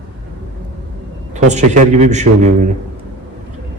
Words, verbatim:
Toz şeker gibi bir şey oluyor böyle.